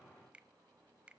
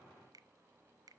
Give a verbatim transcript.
(no speech)